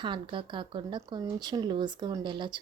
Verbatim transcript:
హార్డ్గా కాకుండా కొంచెం లూజ్గా ఉండేలా